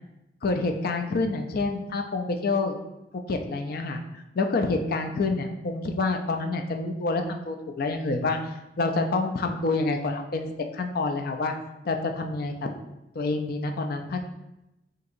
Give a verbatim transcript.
เกิดเหตุการณ์ขึ้นอย่างเช่นถ้าพงไปเที่ยวภูเก็ตอะไรเงี้ยค่ะแล้วเกิดเหตุการณ์ขึ้นเนี่ยพงคิดว่าตอนนั้นเนี่ยจะรู้ตัวและทำตัวถูกแล้วยังเอ่ยว่าเราจะต้องทำตัวยังไงก่อนเอาเป็นสเต็ปขั้นตอนเลยค่ะว่าจะจะทำยังไงกับตัวเองดีนะตอนนั้นถ้า